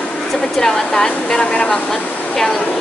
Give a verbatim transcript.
cepet jerawatan, merah-merah banget kayak lagi.